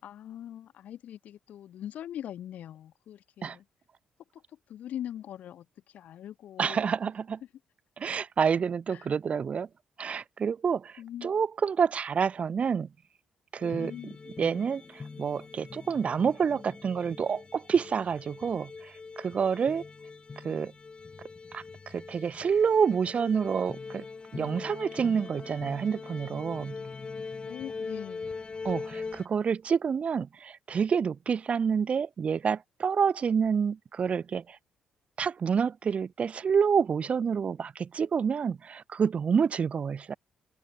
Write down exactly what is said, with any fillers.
아 아이들이 되게 또 눈썰미가 있네요. 그렇게 톡톡톡 두드리는 거를 어떻게 알고 아이들은 또 그러더라고요. 그리고 음. 쪼끔 더 자라서는 그 얘는 뭐 이렇게 쪼금 나무 블록 같은 거를 높이 쌓아 가지고 그거를 그 그 아 그 되게 슬로우 모션으로 그 영상을 찍는 거 있잖아요, 핸드폰으로. 오 네. 어 그거를 찍으면 되게 높이 쌓는데 얘가 떨어지는 그거를 이렇게 탁 무너뜨릴 때 슬로우 모션으로 막 이렇게 찍으면 그거 너무 즐거워했어요.